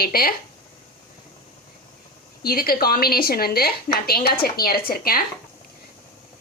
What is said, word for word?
இதுக்கு காம்பினேஷன் வந்து நான் தேங்காய் சட்னி அரைச்சிருக்கேன்.